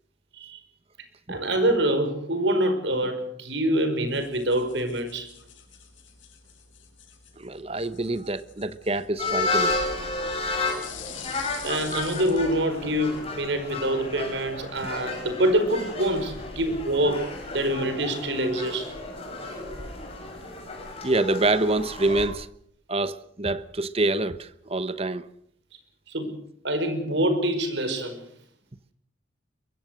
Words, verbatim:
And other uh, who would not uh, give you a minute without payments. Well, I believe that that gap is frightening. And another who would not give minute without the payments, and but the good ones give hope that humanity still exists. Yeah, the bad ones remains us that to stay alert all the time. So I think both teach lesson.